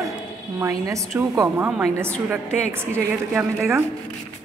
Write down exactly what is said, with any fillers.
minus two comma minus two रखते हैं x की जगह, तो क्या मिलेगा